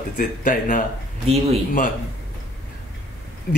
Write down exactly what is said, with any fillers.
絶対な ディーブイ、まあ